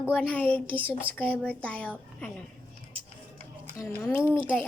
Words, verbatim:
one hundred k subscriber tayo, ano, ano, mamimigay